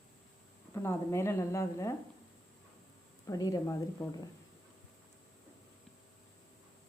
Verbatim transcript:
இப்போ நான் அது மேலே நல்லா அதில் படிகிற மாதிரி போடுறேன்.